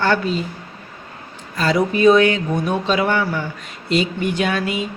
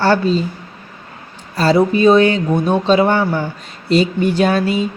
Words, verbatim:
આવી આરોપીઓએ ગુનો કરવામાં એકબીજાની